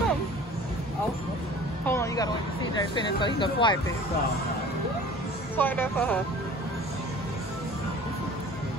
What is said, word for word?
Oh. Hold on, you gotta wait for C J to finish so he can swipe it. Swipe that for her.